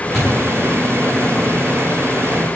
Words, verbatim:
(no speech)